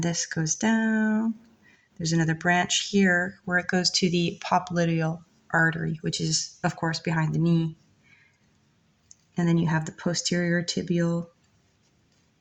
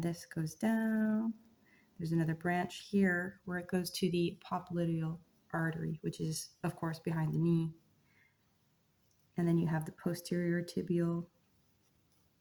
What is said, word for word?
This goes down. There's another branch here where it goes to the popliteal artery, which is, of course, behind the knee. And then you have the posterior tibial